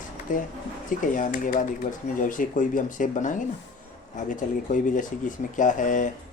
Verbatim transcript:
सकते हैं। ठीक है, ये आने के बाद एक बार इसमें जैसे कोई भी हम शेप बनाएंगे ना आगे चल के, कोई भी जैसे कि इसमें क्या है